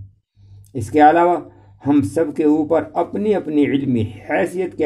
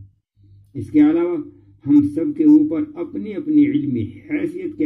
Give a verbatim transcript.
इसके अलावा हम सब के ऊपर अपनी अपनी इल्मी हैसियत के